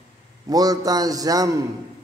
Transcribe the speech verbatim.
multazam